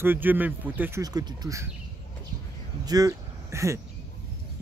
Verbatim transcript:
Dieu même protège tout ce que tu touches. Dieu